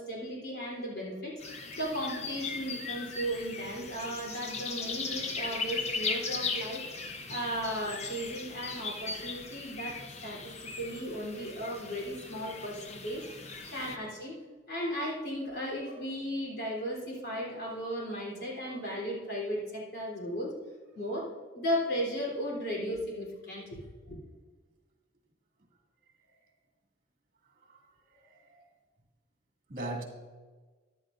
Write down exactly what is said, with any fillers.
stability and the benefits, the competition becomes so intense uh, that the many miss uh, those years of life uh, chasing an opportunity that statistically only a very small percentage can achieve. And I think uh, if we diversified our mindset and valued private sector's roles more, the pressure would reduce significantly. That